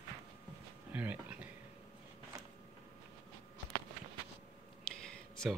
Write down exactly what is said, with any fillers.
All right. So